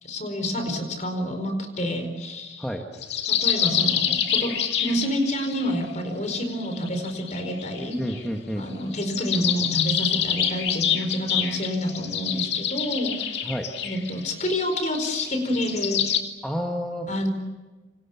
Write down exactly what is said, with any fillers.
そういうサービスを使うのがうまくて、はい、例えばその娘ちゃんにはやっぱり美味しいものを食べさせてあげたい、うんうんうん、あの手作りのものを食べさせてあげたいっていう気持ちが多分強いんだと思うんですけど、はい、えっと、作り置きをしてくれるああ